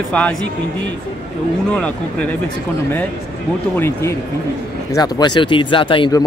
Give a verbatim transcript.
fasi, quindi uno la comprerebbe secondo me molto volentieri. Quindi... Esatto, può essere utilizzata in due modi.